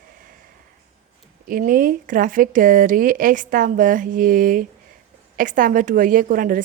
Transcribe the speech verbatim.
Ini grafik dari X tambah Y, X tambah dua Y kurang dari